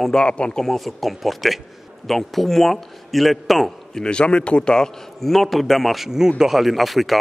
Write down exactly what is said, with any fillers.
On doit apprendre comment se comporter. Donc pour moi, il est temps, il n'est jamais trop tard, notre démarche, nous, Doxalin Africa,